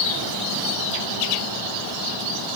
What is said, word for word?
(no speech)